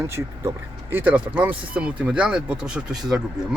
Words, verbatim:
Dobra. I teraz tak, mamy system multimedialny, bo troszeczkę się zagubiłem.